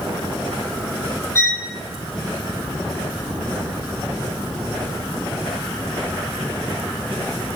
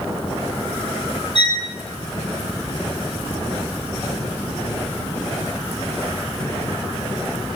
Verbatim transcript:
(no speech)